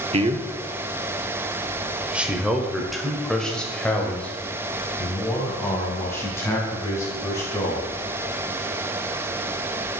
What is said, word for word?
Here, she held her two precious cows in one arm while she tapped the base of her skull.